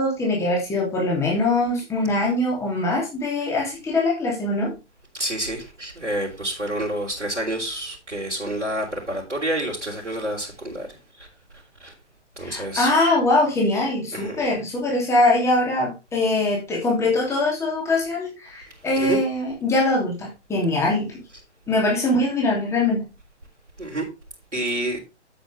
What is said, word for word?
tiene que haber sido por lo menos un año o más de asistir a la clase, ¿o no? Sí, sí, eh, pues fueron los tres años que son la preparatoria y los tres años de la secundaria. Entonces, Ah, wow, genial, ujú, súper, súper. O sea, ella ahora eh, te- completó toda su educación ujú, eh, ya de adulta. Genial. Me parece muy admirable, realmente. ujú. Y